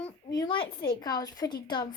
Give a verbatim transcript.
You might think I was pretty dumb